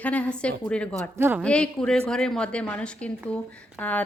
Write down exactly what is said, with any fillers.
এখানে হচ্ছে কুড়ের ঘর। এই কুড়ের ঘরের মধ্যে মানুষ কিন্তু